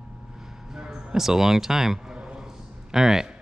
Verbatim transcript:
That's a long time. All right.